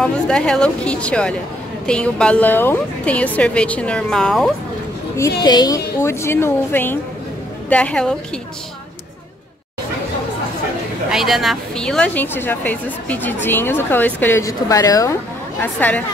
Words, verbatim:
Vamos da Hello Kitty, olha. Tem o balão, tem o sorvete normal e tem o de nuvem da Hello Kitty. Ainda na fila, a gente já fez os pedidinhos. O Cauê escolheu de tubarão, a Sara